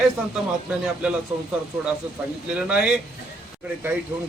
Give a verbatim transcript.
संत महात्म्याने आपल्याला संसार सोड असं सांगितलेलं नाही. काही ठेवून